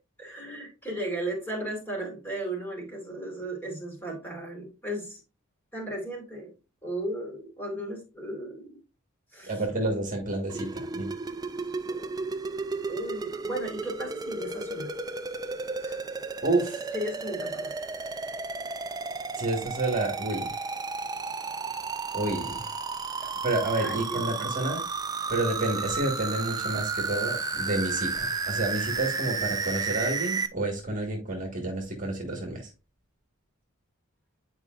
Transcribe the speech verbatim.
Que llegue Alex al restaurante de uno, marica, eso, eso, eso es fatal. Pues, tan reciente. Uh, cuando uno es- uh, Y aparte los dos en plan de cita. Mm. uh. Bueno, ¿y qué pasa si ella es azul? Uf, Si ella es pinta, perdón. si esto se la... Uy, uy. Pero a ver, y Ay, con la Dios. persona, pero depende, es que depende mucho más que todo de mi cita. O sea, mi cita es como para conocer a alguien o es con alguien con la que ya me estoy conociendo hace un mes.